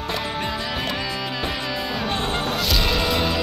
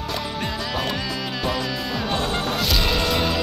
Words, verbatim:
(no speech)